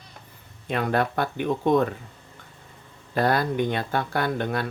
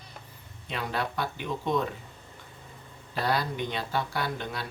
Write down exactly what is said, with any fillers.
yang dapat diukur dan dinyatakan dengan